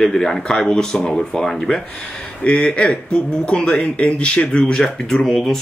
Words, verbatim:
Yani kaybolursa ne olur falan gibi. Ee, evet bu, bu konuda en, endişe duyulacak bir durum olduğunu